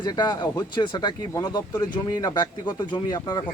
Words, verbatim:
যেটা হচ্ছে সেটা কি বন দপ্তরের জমি না ব্যক্তিগত জমি আপনারা